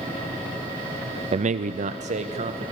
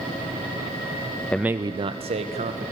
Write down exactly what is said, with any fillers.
And may we not say confidently,